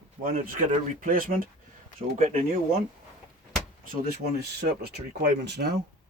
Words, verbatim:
Why not just get a replacement? So we'll get a new one. So this one is surplus to requirements now.